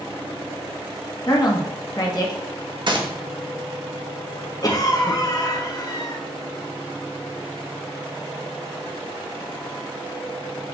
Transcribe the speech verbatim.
No, no. Ready?